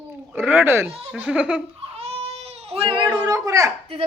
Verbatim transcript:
रडल रडू नको रे.